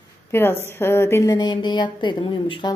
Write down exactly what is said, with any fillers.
Biraz e, dinleneyim diye yattıydım, uyumuş kaldım.